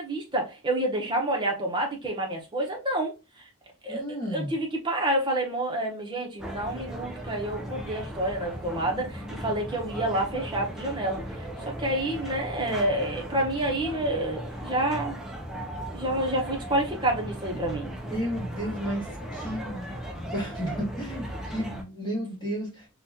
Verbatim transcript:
vista. Eu ia deixar molhar a tomada e queimar minhas coisas? Não. Eu, hum. eu tive que parar. Eu falei, gente, dá um minuto. Aí eu contei a história da tomada e falei que eu ia lá fechar a janela. Só que aí, né, pra mim aí já, já, já fui desqualificada disso aí pra mim. Meu Deus, mas que... Meu Deus.